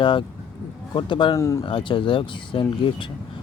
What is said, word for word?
করতে পারেন। আচ্ছা যাই হোক, সেন্ড গিফট